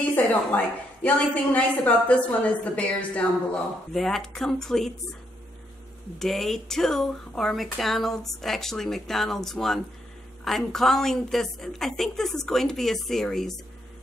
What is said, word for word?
These I don't like. The only thing nice about this one is the bears down below. That completes day two, or McDonald's, actually McDonald's one. I'm calling this, I think this is going to be a series.